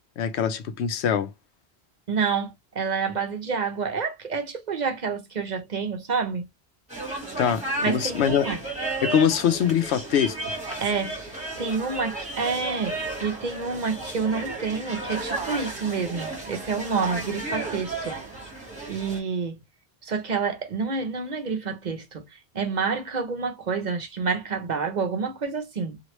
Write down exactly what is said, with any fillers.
É aquelas tipo pincel. Não, ela é à base de água. É, aque- é tipo de aquelas que eu já tenho, sabe? Tá. Mas Mas, tem mas é, uma. é como se fosse um grifa-texto. É, tem uma que. É, e tem uma que eu não tenho, que é tipo isso mesmo. Esse é o nome, grifa-texto. E. Só que ela. Não é, não, não é grifa-texto. É marca alguma coisa, acho que marca d'água, alguma coisa assim.